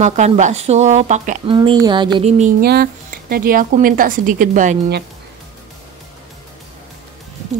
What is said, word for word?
makan bakso pakai mie ya. Jadi mie-nya tadi aku minta sedikit banyak.